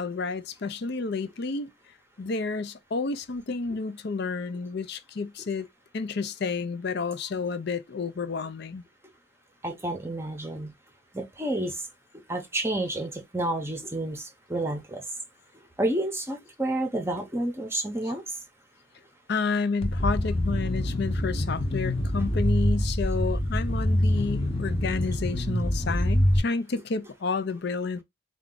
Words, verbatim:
Right, especially lately, there's always something new to learn, which keeps it interesting but also a bit overwhelming. I can imagine. The pace of change in technology seems relentless. Are you in software development or something else? I'm in project management for a software company, so I'm on the organizational side, trying to keep all the brilliant